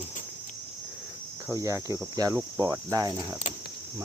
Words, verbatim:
เข้ายาเกี่ยวกับยาลูกปอดได้นะครับ